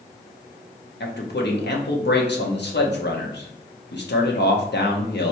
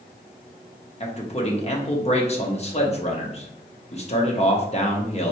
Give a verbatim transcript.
After putting ample brakes on the sledge runners, we started off downhill